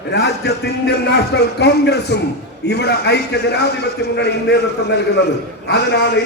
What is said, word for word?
രാജ്യത്ത് Indian national കോൺഗ്രസും ഇവിടെ ഐക്യ ജനാധിപത്യ മുന്നണി നേതൃത്വം നൽകുന്നത്. അതിനാണ്